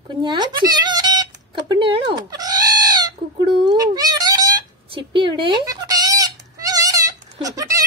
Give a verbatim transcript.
കുഞ്ഞാച്ചി കപ്പണ്ണയാണോ? കുക്കുടു ചിപ്പി എവിടെ?